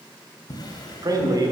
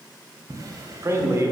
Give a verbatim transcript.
Friendly